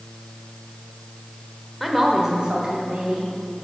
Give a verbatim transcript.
I'm always insulting a baby.